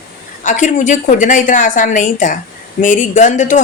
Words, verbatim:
आखिर मुझे खोजना इतना आसान नहीं था। मेरी गंध तो